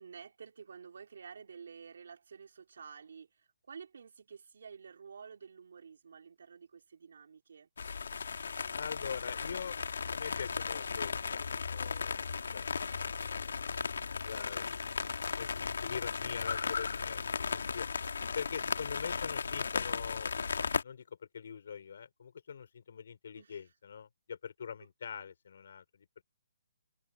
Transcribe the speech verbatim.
Connetterti quando vuoi creare delle relazioni sociali, quale pensi che sia il ruolo dell'umorismo all'interno di queste dinamiche? Allora, io a me piace molto, ehm, l'ironia, l'autoironia, perché secondo me sono sintomo, non dico perché li uso io, eh, comunque sono un sintomo di intelligenza, no? Di apertura mentale se non altro, di per